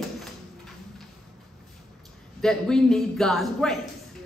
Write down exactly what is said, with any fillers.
that we need God's grace.